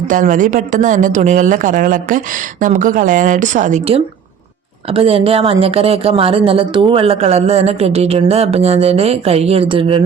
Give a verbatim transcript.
ഇട്ടാൽ മതി. പെട്ടെന്ന് തന്നെ തുണികളിലെ കറകളൊക്കെ നമുക്ക് കളയാനായിട്ട് സാധിക്കും. അപ്പോൾ ഇതിൻ്റെ ആ മഞ്ഞക്കറയൊക്കെ മാറി നല്ല തൂവെള്ള കളറിൽ തന്നെ കിട്ടിയിട്ടുണ്ട്. അപ്പോൾ ഞാൻ ഇതിൻ്റെ കഴുകി എടുത്തിട്ടുണ്ട്.